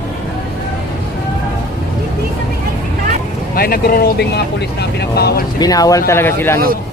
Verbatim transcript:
May nagro-robing mga pulis na pinagbawal sila. Binawal talaga sila, no?